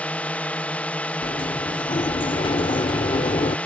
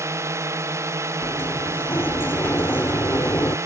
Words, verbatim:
(no speech)